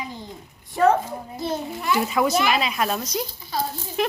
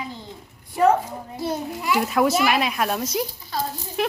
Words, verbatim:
شوف كيف. تبي تحوشي معنا يا حلا ماشي؟